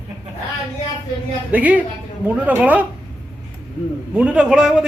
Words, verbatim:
দেখি মুন্ডুটা ঘোরাও, মুন্ডুটা ঘোরাও।